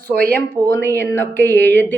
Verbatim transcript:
സ്വയം പോന്ന് എന്നൊക്കെ എഴുതി